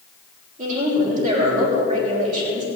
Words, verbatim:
In England, there are local regulations